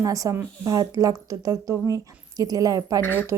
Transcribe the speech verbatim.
असा भात लागतो तर तो मी घेतलेला आहे. पाणी ओतून